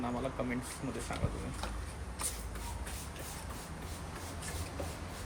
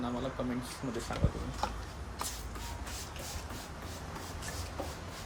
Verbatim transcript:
आम्हाला कमेंट्समध्ये सांगा तुम्ही.